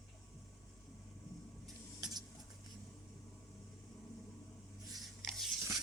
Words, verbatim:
(no speech)